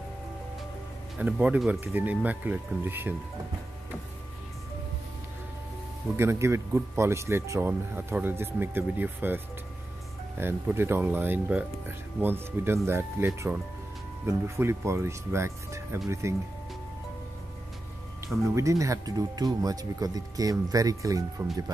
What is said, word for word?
and the bodywork is in immaculate condition. We're gonna give it good polish later on. I thought I'd just make the video first and put it online, but once we've done that, later on we're gonna be fully polished, waxed, everything. I mean, we didn't have to do too much because it came very clean from Japan.